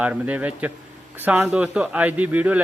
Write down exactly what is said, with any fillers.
Farm ਦੇ ਵਿੱਚ। ਕਿਸਾਨ ਦੋਸਤੋ, ਅੱਜ ਦੀ ਵੀਡੀਓ